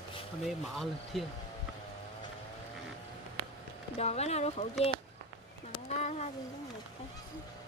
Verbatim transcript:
Mẹ mở lên thiên. Đó cái nào đâu khẩu chê. Nắng ra ra thì không được.